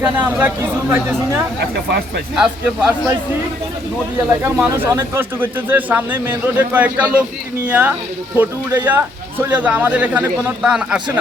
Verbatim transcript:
এখানে আমরা কিছু পাইতেছি না, আজকে ফার্স্ট পাইছি আজকে ফার্স্ট পাইছি নদী এলাকার মানুষ অনেক কষ্ট করতেছে। সামনে মেন রোডে কয়েকটা লোক নিয়ে ফটো উঠাইয়া চলে যায়, আমাদের এখানে কোনো টান আসে না।